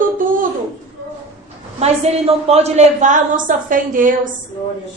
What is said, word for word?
tudo, mas ele não pode levar a nossa fé em Deus.